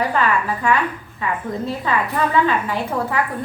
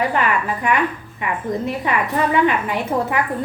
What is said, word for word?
ร้อยบาทนะคะค่ะผืนนี้ค่ะชอบรหัสไหนโทรทักคุณ